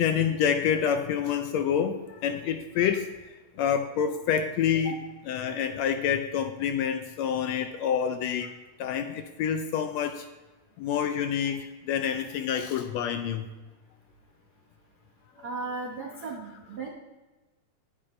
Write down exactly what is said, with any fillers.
denim jacket a few months ago, and it fits uh, perfectly, uh, and I get compliments on it all the time. It feels so much more unique than anything I could buy new. Uh, that's a bit